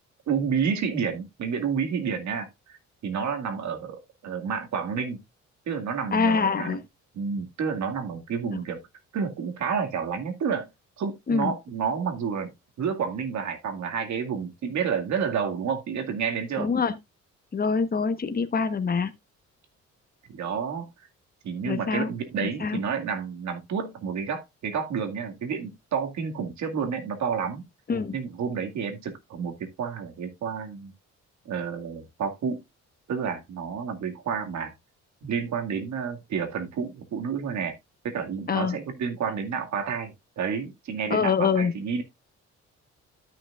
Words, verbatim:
Uông Bí Thụy Điển, bệnh viện Uông Bí Thụy Điển nha, thì nó là nằm ở, ở mạn Quảng Ninh, tức là nó nằm ở À. ừm, tức là nó nằm ở cái vùng, kiểu, tức là cũng khá là hẻo lánh ấy, tức là không Ừm. nó nó mặc dù là giữa Quảng Ninh và Hải Phòng là hai cái vùng chị biết là rất là giàu, đúng không? Chị đã từng nghe đến chưa? Đúng rồi. Rồi, rồi, chị đi qua rồi mà. Thì đó, thì nhưng Rồi mà cái sao? bệnh viện Rồi đấy thì sao? nó lại nằm nằm tuốt ở một cái góc cái góc đường nha, cái viện to kinh khủng khiếp luôn ấy, nó to lắm. Ừm. Nhưng hôm đấy thì em trực ở một cái khoa là cái khoa, ờ, khoa phụ, tức là nó là cái khoa mà liên quan đến, ơ, chỉ là phần phụ của phụ nữ thôi nè, với cả nó Ờ. sẽ có liên quan đến nạo phá thai. Đấy, chị nghe đến Ờ, nạo ờ, phá ờ. thai chị nghĩ